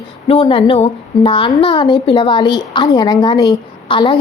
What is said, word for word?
నువ్వు నన్ను నాన్న అని పిలవాలి అని అనగానే అలాగే